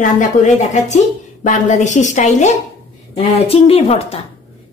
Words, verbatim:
রান্না করে দেখাচ্ছি বাংলাদেশি স্টাইলে চিংড়ির ভর্তা।